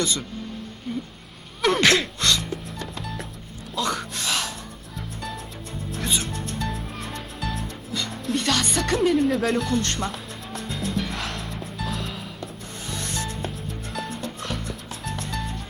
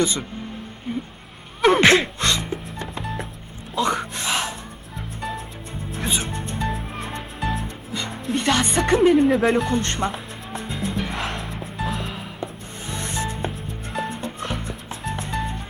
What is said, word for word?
diyorsun? Ah! Yüzüm! Bir daha sakın benimle böyle konuşma.